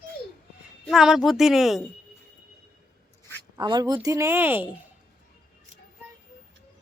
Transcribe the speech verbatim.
না আমার বুদ্ধি নেই, আমার বুদ্ধি নেই।